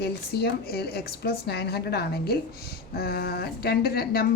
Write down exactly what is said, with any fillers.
L C M X plus nine hundred ആണെങ്കിൽ രണ്ട് number